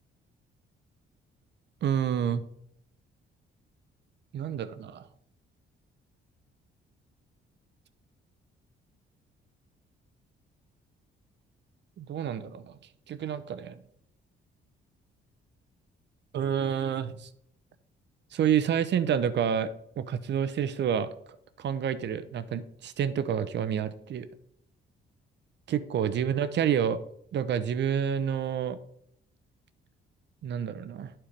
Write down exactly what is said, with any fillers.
うーん。なんだろうな。どうなんだろうな。結局なんかね、うーん、そういう最先端とかを活動してる人が考えてる、なんか視点とかが興味あるっていう。結構自分のキャリアを、だから自分の、なんだろうな。